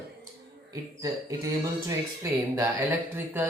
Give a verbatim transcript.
it, it is able to explain the electrical